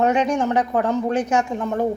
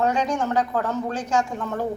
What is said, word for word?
already നമ്മുടെ കുടംപുളിക്കകത്ത് നമ്മൾ